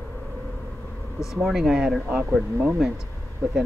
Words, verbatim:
This morning I had an awkward moment with an